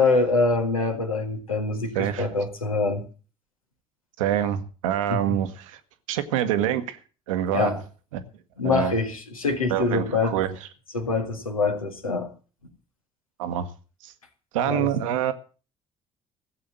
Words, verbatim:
äh, mehr über deinen dein Musikgeschmack auch zu hören. Same. Ähm, schick mir den Link irgendwann. Ja, mach ich. Schicke ich dir, sobald, cool. sobald es soweit ist, ja. Hammer. Dann, äh,